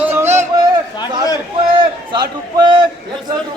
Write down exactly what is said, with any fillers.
साठ रुपये साठ रुपये